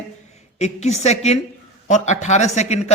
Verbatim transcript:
इक्कीस सेकंड और अठारह सेकंड का